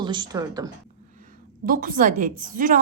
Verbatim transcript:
oluşturdum. dokuz adet zürafa